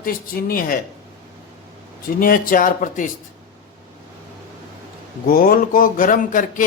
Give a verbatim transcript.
प्रतिशत चीनी है, चीनी है चार प्रतिशत। घोल को गर्म करके